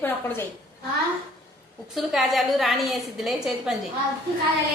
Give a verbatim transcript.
ఒక్కడు చెయ్యి ఉక్సులు కాజాలు రాణి వేసిద్దిలే చేతి పని చెయ్యి.